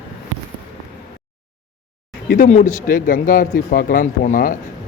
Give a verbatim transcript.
இதை முடிச்சுட்டு கங்கா ஆரத்தி பார்க்கலான்னு போனால்